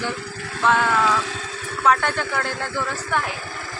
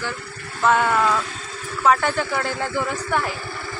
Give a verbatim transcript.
पा पाटाच्या कडेला जो रस्ता आहे